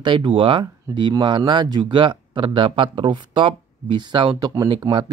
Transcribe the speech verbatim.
lantai dua, di mana juga terdapat rooftop, bisa untuk menikmati